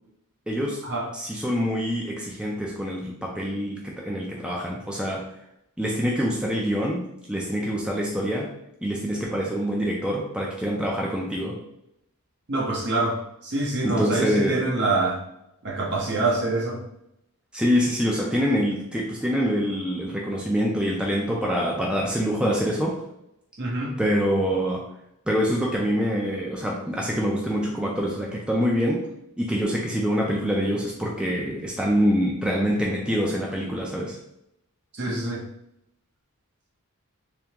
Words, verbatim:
Ellos Ajá. sí son muy exigentes con el papel que tra- en el que trabajan. O sea, les tiene que gustar el guión, les tiene que gustar la historia y les tienes que parecer un buen director para que quieran trabajar contigo. No, pues claro. Sí, sí, no, o sea, ellos sí Entonces, tienen la, la capacidad de hacer eso. sí, sí, sí, o sea, tienen el, ti- pues tienen el, el reconocimiento y el talento para, para darse el lujo de hacer eso, Ujú. pero, pero eso es lo que a mí me, o sea, hace que me gusten mucho como actores, o sea, que actúan muy bien y que yo sé que si veo una película de ellos es porque están realmente metidos en la película, ¿sabes? Sí, sí, sí.